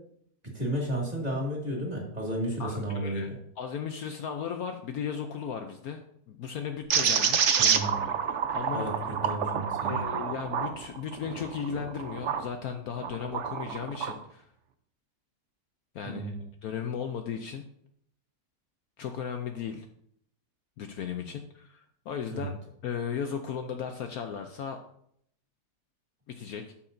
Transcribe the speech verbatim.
Bitirme şansın devam ediyor değil mi? Azami süre Kanka sınavları öyle. gibi. Azami süre sınavları var. Bir de yaz okulu var bizde. Bu sene büt de gelmiş. Hmm. Evet, Ama güzelmiş o e, senin. yani büt, büt beni çok ilgilendirmiyor. Zaten daha dönem okumayacağım için. Yani Hmm. dönemim olmadığı için çok önemli değil büt benim için. O yüzden Evet. e, yaz okulunda ders açarlarsa bitecek.